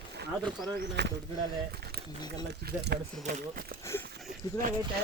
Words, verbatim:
ಆದರೂ ಪರವಾಗಿಲ್ಲ, ದೊಡ್ಡ ಗಿಡನೇ ಈಗೆಲ್ಲ ಚಿಕ್ಕ ಬೆಳೆಸಿರ್ಬೋದು. ಚಿಕ್ಕದಾಗೈತೆ